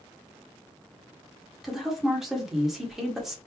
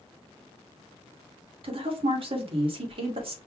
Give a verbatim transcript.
To the hoof-marks of these he paid but